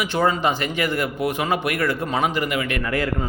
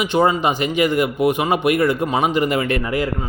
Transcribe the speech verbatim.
சோழன் தான் செஞ்சதுக்கு சொன்ன பொய்களுக்கு மனம் திருந்த வேண்டிய நிறைய இருக்குன்னு